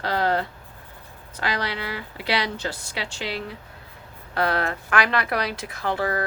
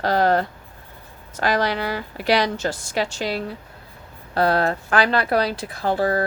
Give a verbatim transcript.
Uh, eyeliner, again, just sketching. Uh, I'm not going to color